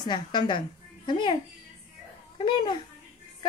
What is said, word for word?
Now, come down. Come here. Come here now.